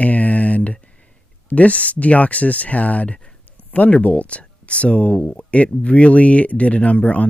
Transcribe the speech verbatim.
And this Deoxys had Thunderbolt, so it really did a number on